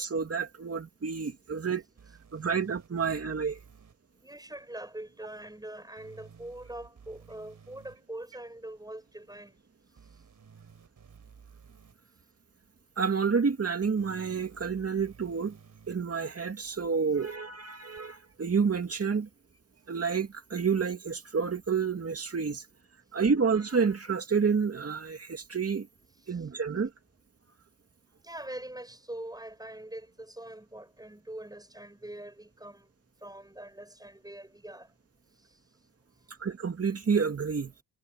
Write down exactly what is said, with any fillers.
So that would be right, right up my alley. You should love it, uh, and uh, and the food of co- uh, food of course and was divine. I'm already planning my culinary tour in my head. So you mentioned like you like historical mysteries. Are you also interested in uh, history in general? Yeah, very much so. I find it so important to understand where we come from, to understand where we are. I completely agree.